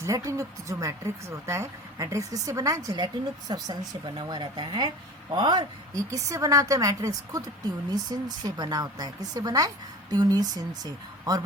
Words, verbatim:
Gelatin युक्त जो matrix होता है, मैट्रिक्स किससे बना है? जिलेटिन युक्त सब्सटेंस से बना हुआ रहता है। और ये किससे बना होता है मैट्रिक्स? खुद ट्यूनिसिन से बना होता है। किससे बना है? ट्यूनिसिन से। और